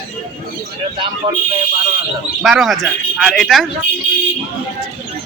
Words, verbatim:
দাম পড়বে বারো হাজার। বারো হাজার। আর এটা